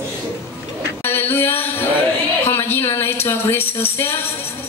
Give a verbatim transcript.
Haleluya. Kwa majina naitwa Grace Hosea.